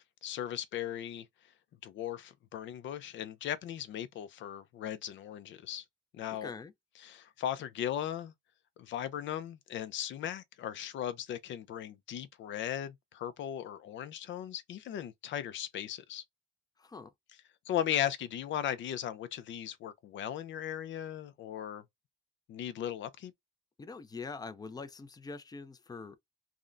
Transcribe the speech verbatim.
serviceberry, dwarf burning bush, and Japanese maple for reds and oranges. Now, Okay. Fothergilla, viburnum, and sumac are shrubs that can bring deep red, purple, or orange tones, even in tighter spaces. Huh. So let me ask you, do you want ideas on which of these work well in your area or need little upkeep? You know, yeah, I would like some suggestions for